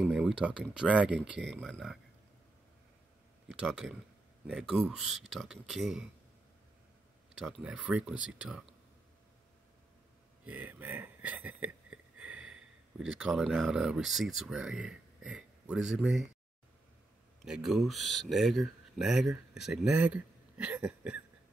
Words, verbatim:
Man, we talking Dragon King, my nigga. You talking that goose. You talking king. You talking that frequency talk. Yeah, man. We just calling out uh, receipts around here. Hey, what does it mean? That goose, nagger, nagger. They say nagger.